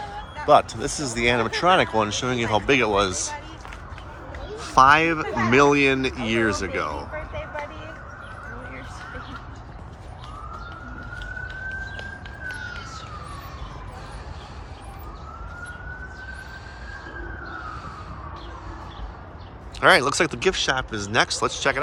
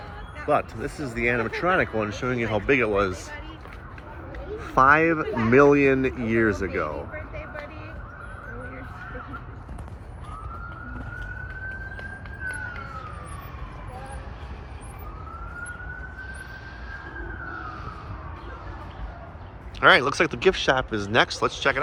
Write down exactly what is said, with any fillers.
But this is the animatronic one showing you how big it was five million years ago. All right, looks like the gift shop is next. Let's check it out.